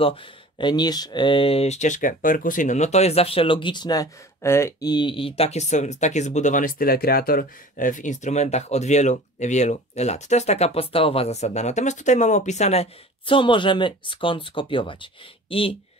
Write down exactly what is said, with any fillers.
niż e, ścieżkę perkusyjną. No to jest zawsze logiczne e, i, i tak, jest, tak jest zbudowany Style Creator w instrumentach od wielu, wielu lat. To jest taka podstawowa zasada. Natomiast tutaj mamy opisane, co możemy skąd skopiować. I